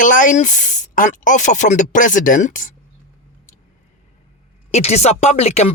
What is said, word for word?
declines an offer from the president, it is a public